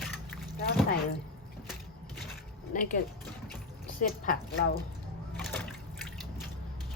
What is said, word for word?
ก็ใส่ในกับเศษผักเรา